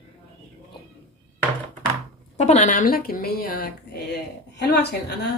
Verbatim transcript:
طبعا انا عامله كميه حلوه عشان انا